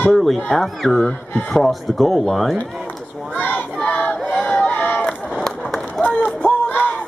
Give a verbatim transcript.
clearly after he crossed the goal line.